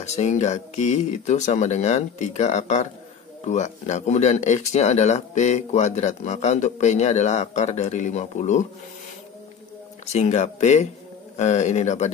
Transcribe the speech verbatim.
Sehingga Q itu sama dengan tiga akar dua. Nah, kemudian X-nya adalah P kuadrat. Maka untuk P-nya adalah akar dari lima puluh. Sehingga P eh, ini dapat